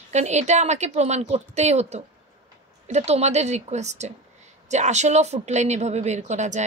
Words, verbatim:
কারণ এটা আমাকে প্রমাণ করতেই হতো, এটা তোমাদের রিকোয়েস্টে, যে আসলেও ফুটলাইন এভাবে বের করা যায়।